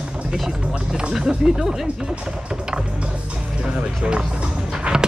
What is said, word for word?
I guess she's watched it enough, you know what I mean? You don't have a choice.